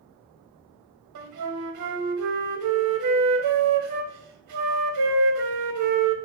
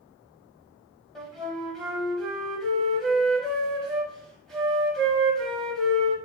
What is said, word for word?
(no speech)